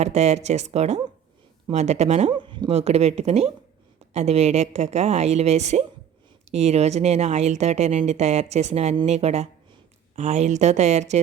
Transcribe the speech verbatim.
తయారు చేసుకోవడం. మొదట మనం మూకుడు పెట్టుకుని అది వేడెక్కాక ఆయిల్ వేసి, ఈరోజు నేను ఆయిల్ తోటేనండి తయారు చేసినవన్నీ కూడా ఆయిల్తో తయారు చేసి